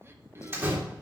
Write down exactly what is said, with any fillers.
(no speech)